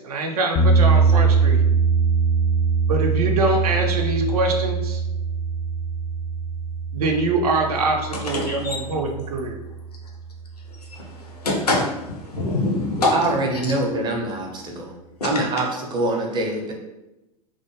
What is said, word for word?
And I ain't trying to put you on Front Street. But if you don't answer these questions, then you are the obstacle in your own poetry career. I already know that I'm the obstacle. I'm an obstacle on a daily basis.